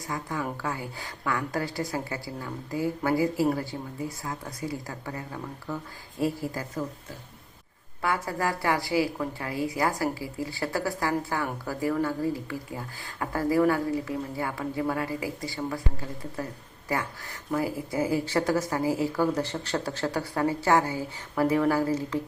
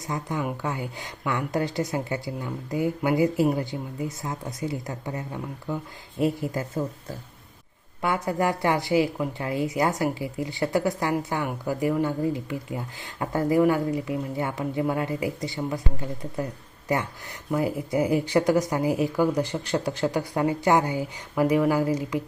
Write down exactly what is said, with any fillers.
सात हा अंक आहे. आंतरराष्ट्रीय संख्या चिन्हामध्ये म्हणजेच इंग्रजीमध्ये सात असे लिहितात. पर्याय क्रमांक एक हे त्याचं उत्तर. पाच हजार चारशे एकोणचाळीस या संख्येतील शतक स्थानचा अंक देवनागरी लिपीत लिहा. आता देवनागरी लिपी म्हणजे आपण जे मराठीत एक ते शंभर संख्या लिहितो त्या. मग एक शतक स्थानी एकक, दशक, शतक. शतक स्थानी चार आहे. मग देवनागरी लिपीत